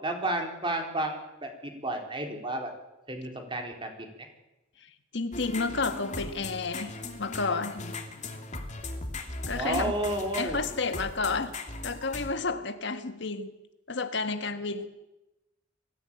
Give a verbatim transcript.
แล้วกวางกวางกวางแบบบินบ่อยไหมหรือว่าแบบเคยมีประสบการณ์เกี่ยวกับการบินไหมจริงๆเมื่อก่อนก็เป็นแอร์มาก่อนก็เคยทำแอร์โฮสเตสมาก่อนแล้วก็มีประสบการณ์บินประสบการณ์ในการบิน